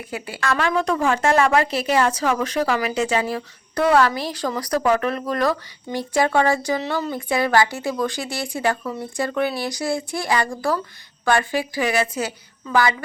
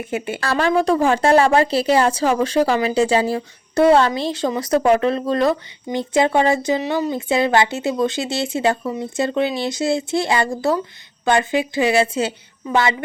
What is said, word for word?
খেতে। আমার মতো ভর্তা লাভার কে কে আছো অবশ্যই কমেন্টে জানিও। তো আমি সমস্ত পটলগুলো মিক্সচার করার জন্য মিক্সচারের বাটিতে বসিয়ে দিয়েছি। দেখো মিক্সচার করে নিয়ে এসেছি, একদম পারফেক্ট হয়ে গেছে। বাটবে